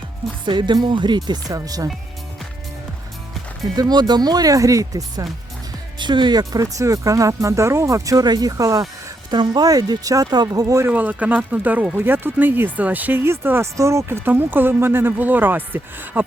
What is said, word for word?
Все, йдемо грітися вже. Йдемо до моря грітися. Чую, як працює канатна дорога. Вчора їхала в трамваї, дівчата обговорювали канатну дорогу. Я тут не їздила, ще їздила сто років тому, коли в мене не було Расті. А